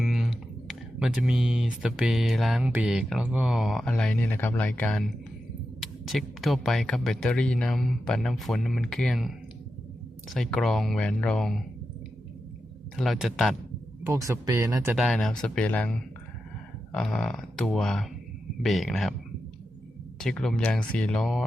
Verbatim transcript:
มันจะมีสเปรย์ล้างเบรกแล้วก็อะไรนี่แหละครับรายการเช็คทั่วไปครับแบตเตอรี่น้ำปัดน้ำฝนน้ำมันเครื่องไส้กรองแหวนรองถ้าเราจะตัดพวกสเปรย์น่าจะได้นะครับสเปรย์ล้างตัวเบรกนะครับเช็คลมยางสี่ล้อ